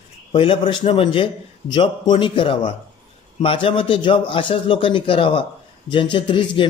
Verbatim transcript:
पहिला प्रश्न म्हणजे जॉब कोणी करावा? माझ्या मते जॉब अशाच लोकांनी करावा ज्यांचे त्रीस